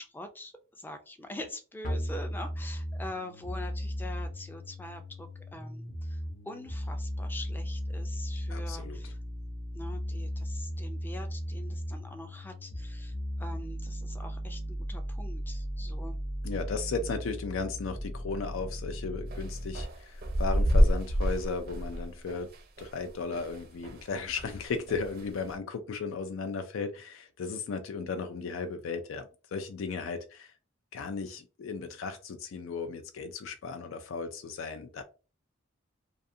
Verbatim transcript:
Schrott, sage ich mal jetzt böse, ne? Äh, wo natürlich der C O zwei Abdruck ähm, unfassbar schlecht ist für ne, die, das, den Wert, den das dann auch noch hat. Ähm, das ist auch echt ein guter Punkt. So. Ja, das setzt natürlich dem Ganzen noch die Krone auf, solche günstig Warenversandhäuser, wo man dann für drei Dollar irgendwie einen Kleiderschrank kriegt, der irgendwie beim Angucken schon auseinanderfällt. Das ist natürlich, und dann noch um die halbe Welt, ja. Solche Dinge halt gar nicht in Betracht zu ziehen, nur um jetzt Geld zu sparen oder faul zu sein. Da